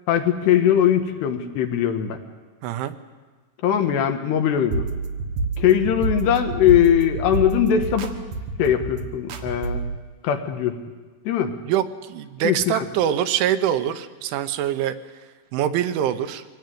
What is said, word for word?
Takip casual oyun çıkıyormuş diye biliyorum ben. Aha. Tamam mı yani mobil oyunu. Casual oyundan e, anladığım desktop şey yapıyorsun, e, kastediyorsun değil mi? Yok, desktop da olur, şey de olur, sen söyle, mobil de olur.